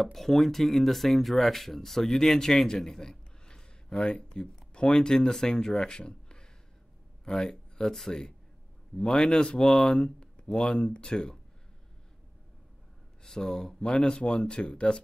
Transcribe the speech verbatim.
pointing in the same direction. So you didn't change anything, right? You point in the same direction, right? Let's see. Minus one, one, two. So minus one, two. That's